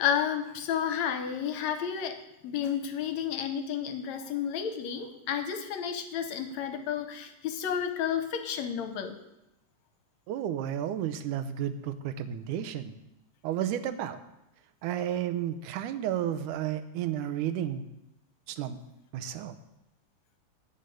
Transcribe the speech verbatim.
Um, so hi, have you been reading anything interesting lately? I just finished this incredible historical fiction novel. Oh, I always love good book recommendation. What was it about? I'm kind of uh, in a reading slump myself.